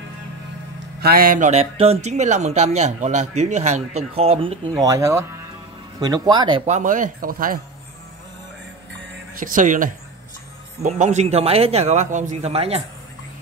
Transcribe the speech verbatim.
Hai em đồ đẹp trên chín mươi lăm phần trăm nha, còn là kiểu như hàng từng kho bên nước ngoài thôi quá. Vì nó quá đẹp quá mới, các bác thấy sexy nữa này. Bóng bóng zin theo máy hết nha các bác, bóng zin theo máy nha.